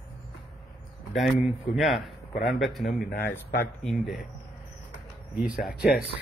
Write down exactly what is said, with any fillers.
Dining room punya Quran back to them, nice packed in there. These are chests.